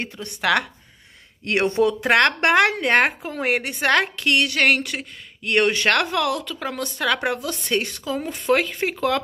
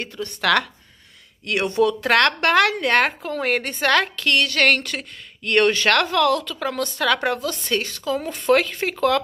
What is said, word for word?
litros, tá? E eu vou trabalhar com eles aqui, gente. E eu já volto para mostrar para vocês como foi que ficou a